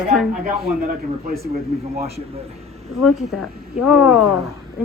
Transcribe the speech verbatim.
I got, I got one that I can replace it with and we can wash it, but... Look at that. Y'all.